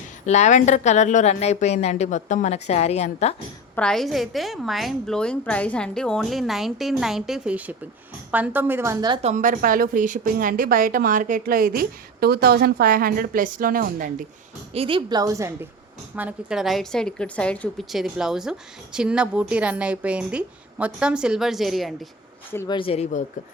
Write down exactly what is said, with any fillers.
Lavender కలర్లో run అయిపోయిందండి మొత్తం మనకు శారీ అంతా. ప్రైస్ అయితే మైండ్ బ్లోయింగ్ ప్రైస్ అండి. Only nineteen ninety free shipping, పంతొమ్మిది వందల తొంభై రూపాయలు ఫ్రీ షిప్పింగ్ అండి. బయట మార్కెట్లో ఇది టూ థౌజండ్ ఫైవ్ హండ్రెడ్ ప్లస్లోనే ఉందండి. ఇది బ్లౌజ్ అండి. మనకి ఇక్కడ రైట్ సైడ్ ఇక్కడ సైడ్ చూపించేది బ్లౌజు. చిన్న బూటీ రన్ అయిపోయింది. మొత్తం సిల్వర్ జెరీ అండి, సిల్వర్ జెరీ వర్క్.